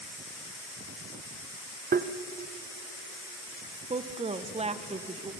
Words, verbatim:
Both girls laughed over